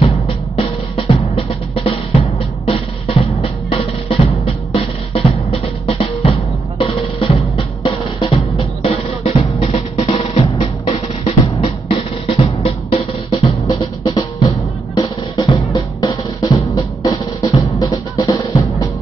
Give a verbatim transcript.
(no speech)